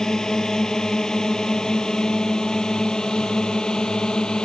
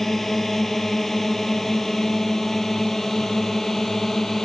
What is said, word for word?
(no speech)